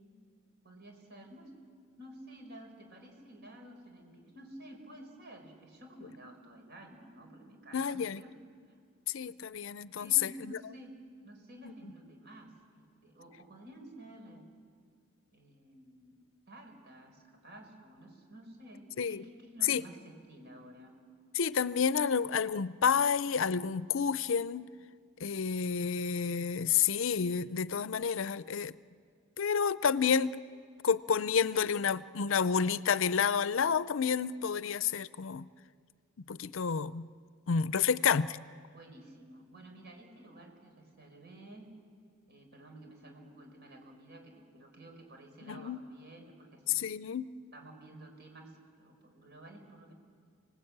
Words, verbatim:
Podría ser, no, no sé, helados, ¿te parece helados en el invierno? No sé, puede ser. Yo como helados todo el año, ¿no? Porque me Ah, encantan, ya. pero Sí, está bien, pero entonces. no No. sé, no sé las de- los demás. Este, o, o podrían ser eh, tartas, capaz, o no, s- no sé. ¿Qué, Sí, qué es lo que más sí. se estila ahora? Sí, también al- algún pie, algún kuchen. Eh, sí, de todas maneras. al- eh, pero también co- poniéndole una, una bolita de lado al lado también podría ser como un poquito mm, refrescante. Buenísimo. Bueno, mira, este lugar que reservé, eh, perdón que me salgo un poco del tema de la comida, que, pero creo que por ese lado Ujú. vamos bien, porque así Sí. estamos viendo temas globales por lo menos.